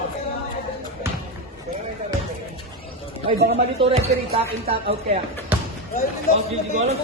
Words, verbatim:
Ay, baka malito referee, tap in, tap out kaya. Okay, di ko alam.